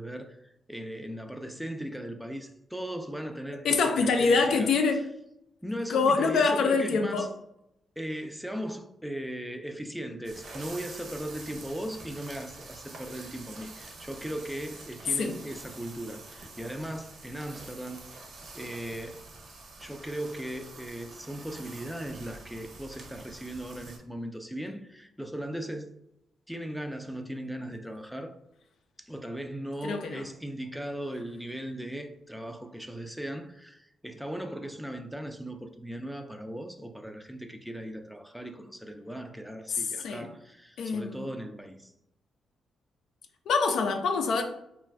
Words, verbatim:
ver eh, en la parte céntrica del país, todos van a tener... Esa hospitalidad que tienen, no, es como, no me va a perder el tiempo. Más, eh, seamos eh, eficientes, no voy a hacer perder el tiempo a vos y no me hagas hacer perder el tiempo a mí. Yo creo que eh, tienen sí. esa cultura. Y además, en Ámsterdam, eh, yo creo que eh, son posibilidades las que vos estás recibiendo ahora en este momento. Si bien los holandeses tienen ganas o no tienen ganas de trabajar, o tal vez no, no es indicado el nivel de trabajo que ellos desean, está bueno porque es una ventana, es una oportunidad nueva para vos o para la gente que quiera ir a trabajar y conocer el lugar, quedarse y viajar, sí. sobre eh, todo en el país. Vamos a ver, vamos a ver